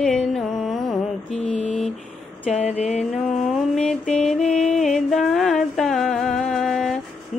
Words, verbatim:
चरणों की, चरणों में तेरे दाता